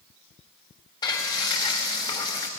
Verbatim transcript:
(no speech)